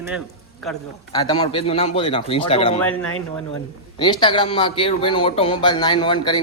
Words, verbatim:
ને કરજો. આ તમારું પેજનું નામ બોલી નાખો Instagram mobile nine one one. ઇન્સ્ટાગ્રામમાં કેરુભાઈનો ઓટોમોબાઈલ નાઇન વન કરીને